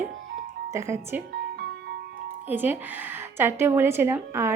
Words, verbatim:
দেখাচ্ছি। এই যে চারটে বলেছিলাম, আর